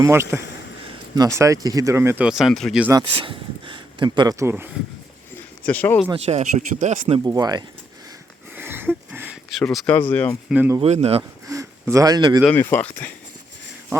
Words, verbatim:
Ви можете на сайті гідрометеоцентру дізнатися температуру. Це що означає, що чудес не буває. Що розказую вам не новини, а загальновідомі факти.